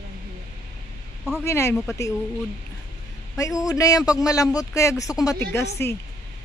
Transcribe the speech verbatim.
Oh, kinain mo pati uod. May uod na yan pag malambot, kaya gusto ko matigas eh.